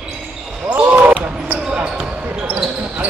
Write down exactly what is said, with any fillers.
Oh!